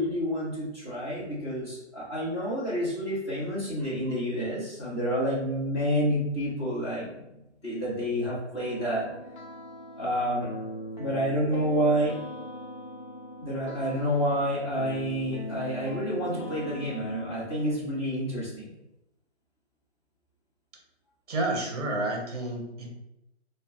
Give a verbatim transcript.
really want to try because I I know that it's really famous in the in the U S and there are like many people like they, that they have played that. Um, but I don't know why. There are, I don't know why I, I I really want to play that game. I, I think it's really interesting. Yeah, sure. I think it